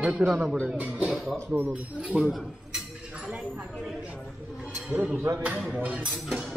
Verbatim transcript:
मैं फिर आना पड़ेगा। लो लो लो खोलो। दूसरा